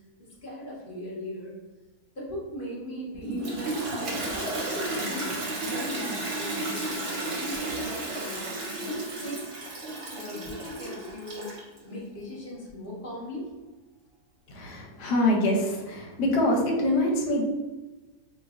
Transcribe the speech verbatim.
scared of you earlier. The book made me believe I you make decisions more calmly. Ha, yes, because it reminds me